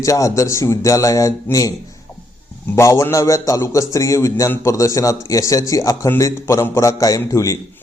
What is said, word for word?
आदर्श विद्यालयाने बावन्नाव्या तालुकास्तरीय विज्ञान प्रदर्शनात यशाची अखंडित परंपरा कायम ठेवली।